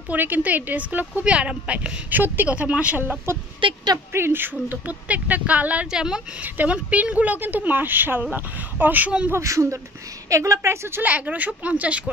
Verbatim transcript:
পরে কিন্তু এই ড্রেসগুলো খুবই আরাম পায় সত্যি কথা মাশাআল্লাহ প্রত্যেকটা প্রিন্ট সুন্দর প্রত্যেকটা কালার যেমন তেমন প্রিন্টগুলো কিন্তু মাশাআল্লাহ অসম্ভব সুন্দর এগুলো প্রাইস হচ্ছিল এগারোশো পঞ্চাশ করে